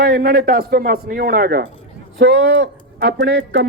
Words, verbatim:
ਇਹਨਾਂ ਨੇ ਦਸ ਤੋਂ ਮਸ ਨਹੀਂ ਹੋਣਾਗਾ। ਸੋ ਆਪਣੇ